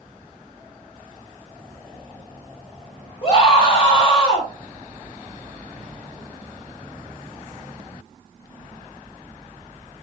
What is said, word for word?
(no speech)